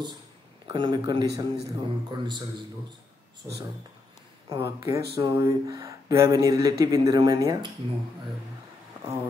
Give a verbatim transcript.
economic condition is low. Condition is low. So, so okay. So, do you have any relative in the Romania? No, I have not. Oh.